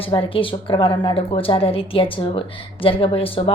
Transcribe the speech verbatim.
వారికి శుక్రవారం నాడు గోచార రీత్యా జరగబోయే శుభ